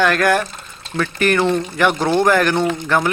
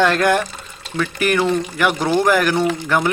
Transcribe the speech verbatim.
ਹੈਗਾ ਮਿੱਟੀ ਨੂੰ ਜਾਂ ਗਰੋ ਬੈਗ ਨੂੰ ਗਮਲੇ